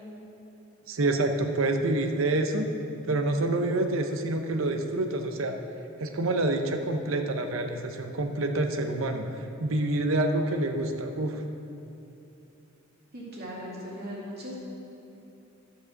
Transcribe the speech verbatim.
Sí, exacto, puedes vivir de eso, pero no solo vives de eso, sino que lo disfrutas, o sea, es como la dicha completa, la realización completa del ser humano, vivir de algo que le gusta, uf.